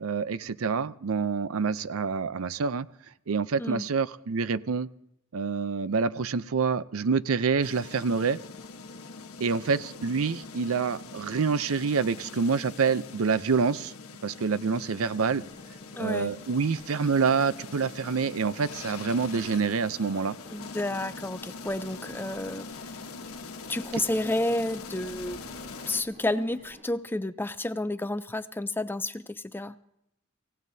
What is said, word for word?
heu et cetera dans à ma s à à ma sœur, hein et en fait, ma Mmh. sœur lui répond, heu: «Bah, la prochaine fois, je me tairai, je la fermerai» et en fait, lui, il a renchéri avec ce que moi j'appelle de la violence, parce que la violence est verbale. Ouais. Heu: «Oui, ferme-la, tu peux la fermer» et en fait, ça a vraiment dégénéré à ce moment-là. D'accord, OK. Ouais, donc heu, tu Et conseillerais de se calmer plutôt que de partir dans des grandes phrases comme ça d'insultes et cetera?